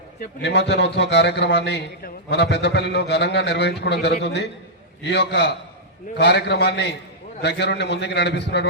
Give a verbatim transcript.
నిమజ్జనోత్సవ కార్యక్రమాన్ని మన పెద్దపల్లిలో ఘనంగా నిర్వహించుకోవడం జరుగుతుంది. ఈ యొక్క కార్యక్రమాన్ని దగ్గరుండి ముందుకు నడిపిస్తున్నటువంటి